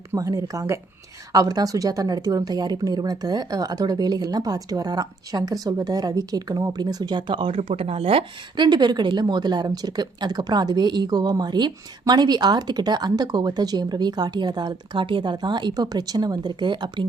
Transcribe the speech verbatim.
மகன் இருக்காங்க. அவர் தான் சுஜாதா நடத்தி வரும் தயாரிப்பு நிறுவனத்தை அதோட வேலைகள்லாம் பார்த்துட்டு வராராம். சங்கர் சொல்வதை ரவி கேட்கணும் அப்படின்னு சுஜாதா ஆர்டர் போட்டனால ரெண்டு பேருக்கு இடையில மோதல் ஆரம்பிச்சிருக்கு. அதுக்கப்புறம் அதுவே ஈகோவாக மாறி மனைவி ஆர்த்தி கிட்ட அந்த கோவத்தை ஜெயம் ரவி காட்டியதால காட்டியதால தான் இப்போ பிரச்சனை வந்திருக்கு அப்படிங்க